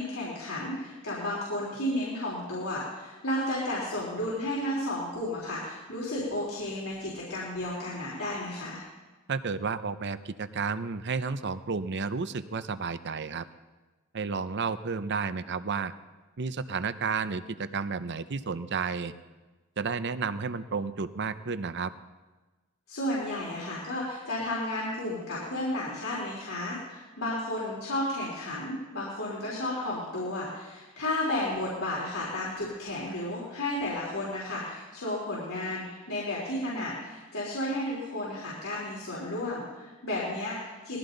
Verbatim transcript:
แข่งขันกับบางคนที่เน้นถ่อมตัวเราจะจัดสมดุลให้ทั้งสองกลุ่มอะค่ะรู้สึกโอเคในกิจกรรมเดียวกันนะได้ไหมคะถ้าเกิดว่าออกแบบกิจกรรมให้ทั้งสองกลุ่มเนี่ยรู้สึกว่าสบายใจครับให้ลองเล่าเพิ่มได้ไหมครับว่ามีสถานการณ์หรือกิจกรรมแบบไหนที่สนใจจะได้แนะนำให้มันตรงจุดมากขึ้นนะครับส่วนใหญ่อะค่ะก็จะทำงานกลุ่มกับเพื่อนต่างชาติไหมคะบางคนชอบแข่งขันบางคนก็ชอบถ่อมตัวถ้าแบ่งบทบาทค่ะตามจุดแข็งหรือให้แต่ละคนนะคะโชว์ผลงานในแบบที่ถนัดจะช่วยให้ทุกคนค่ะกล้ามีส่วนร่วมแบบเนี้ย